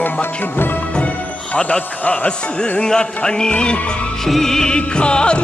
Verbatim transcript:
負けぬ裸姿に光る